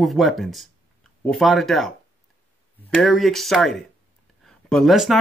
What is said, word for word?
with weapons, without a doubt. Very excited. But let's not